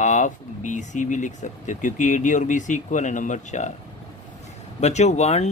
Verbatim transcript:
Half B C भी लिख सकते हो क्योंकि ए डी और बी सी इक्वल है, नंबर चार। बच्चों वन